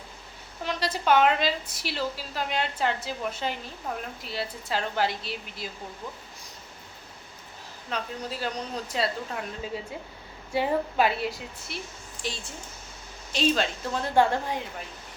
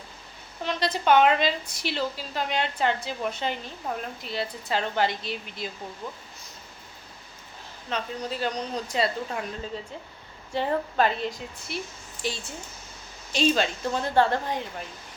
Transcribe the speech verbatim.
আমার কাছে power bank ছিল কিন্তু আমি আর চার্জে বসাইনি, ভাবলাম ঠিক আছে ছাড়ো বাড়ি গিয়ে ভিডিও করব। নাকের মধ্যে কেমন হচ্ছে, এত ঠান্ডা লেগেছে। যাই হোক বাড়ি এসেছি, এই যে এই বাড়ি তোমাদের দাদা ভাইয়ের বাড়ি।